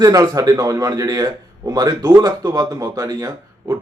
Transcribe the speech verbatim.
ਦੇ ਨਾਲ ਸਾਡੇ ਨੌਜਵਾਨ ਜਿਹੜੇ ਆ ਉਹ ਮਾਰੇ। ਦੋ ਲੱਖ ਤੋਂ ਵੱਧ ਮੌਤਾਂ ਜਿਹੜੀਆਂ ਉਹ